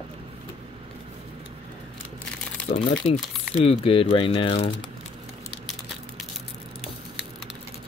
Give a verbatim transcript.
So nothing too good right now.